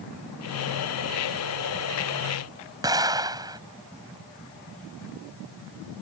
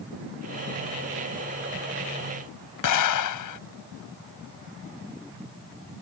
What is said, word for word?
(no speech)